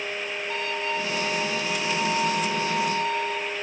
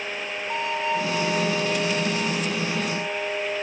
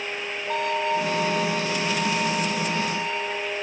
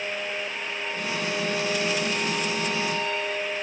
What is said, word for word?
(no speech)